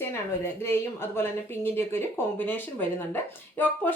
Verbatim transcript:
ാണ് വരുന്നത്. ഗ്രേയും അതുപോലെ തന്നെ പിങ്കിൻ്റെ ഒക്കെ ഒരു കോമ്പിനേഷൻ വരുന്നുണ്ട്. Yoke portion